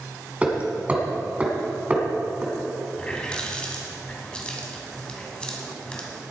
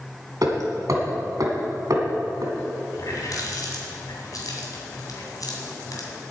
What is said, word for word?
(no speech)